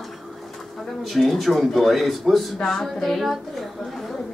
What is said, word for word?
cinci, un doi, ai spus? Da, trei.